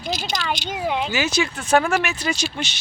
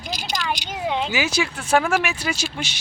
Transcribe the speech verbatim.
Çocuk ayrı. Ne çıktı? Sana da metre çıkmış